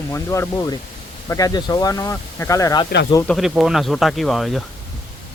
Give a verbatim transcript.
મંદવાડ બહુ રહે. બાકી આજે સવારનો ને કાલે રાત્રે જોવ તો ખરી પવનના છોટા કેવા આવે છે.